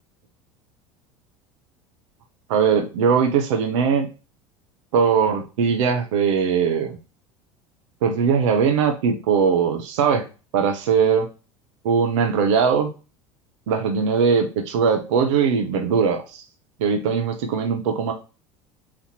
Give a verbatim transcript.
A ver, yo hoy desayuné tortillas de tortillas de avena tipo, ¿sabes? Para hacer un enrollado, las rellené de pechuga de pollo y verduras. Y ahorita mismo estoy comiendo un poco más.